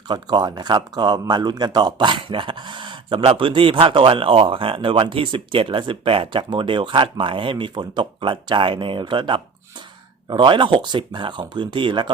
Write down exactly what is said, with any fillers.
ก่อนๆนะครับก็มาลุ้นกันต่อไปนะสำหรับพื้นที่ภาคตะวันออกฮะในวันที่สิบเจ็ดและสิบแปดจากโมเดลคาดหมายให้มีฝนตกกระจายในระดับร้อยละหกสิบฮะของพื้นที่แล้วก็